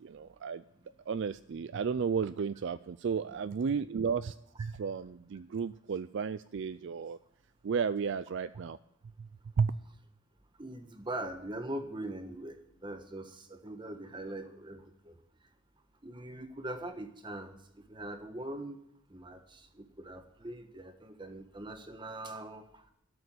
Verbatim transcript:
You know, I honestly I don't know what's going to happen. So have we lost from the group qualifying stage, or where are we at right now? It's bad. We are not going anywhere. That's just, I think that's the highlight of everything. We, we could have had a chance if we had won the match. We could have played, I think, an international.